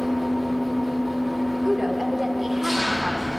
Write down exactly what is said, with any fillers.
Udo evidently hadn't caught